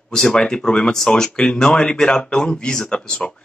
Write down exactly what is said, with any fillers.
você vai ter problema de saúde, porque ele não é liberado pela Anvisa, tá, pessoal?